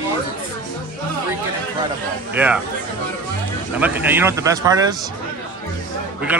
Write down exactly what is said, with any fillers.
Freaking incredible. Yeah. And look, and you know what the best part is? We got